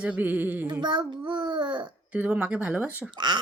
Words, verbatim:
যাবি বাবু, তুমি তোমার মাকে ভালোবাসো?